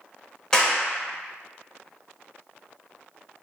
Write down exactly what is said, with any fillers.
(no speech)